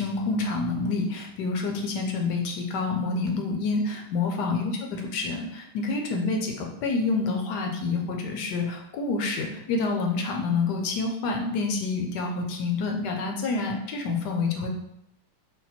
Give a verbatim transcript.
声控场能力，比如说提前准备提纲、模拟录音、模仿优秀的主持人。你可以准备几个备用的话题或者是故事，遇到冷场呢能够切换，练习语调和停顿，表达自然，这种氛围就会